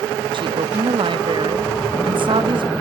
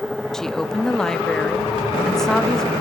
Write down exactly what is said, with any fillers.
She opened the library and saw these